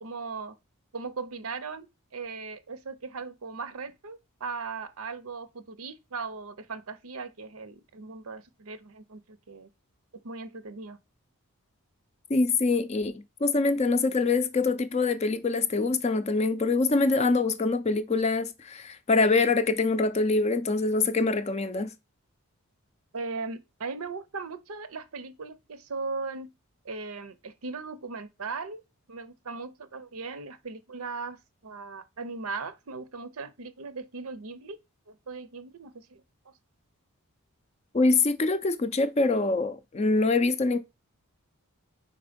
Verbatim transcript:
cómo, cómo combinaron eh, eso que es algo como más retro a, a algo futurista o de fantasía, que es el, el mundo de superhéroes. Encuentro que es muy entretenido. Sí, sí, y justamente no sé tal vez qué otro tipo de películas te gustan o también, porque justamente ando buscando películas para ver ahora que tengo un rato libre, entonces no sé qué me recomiendas. Eh, a mí me gustan mucho las películas que son eh, estilo documental. Me gustan mucho también las películas ah, animadas. Me gustan mucho las películas de estilo Ghibli. El estudio Ghibli, no sé si lo conoces. Uy, sí creo que escuché, pero no he visto ni...